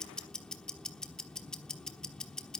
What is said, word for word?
(no speech)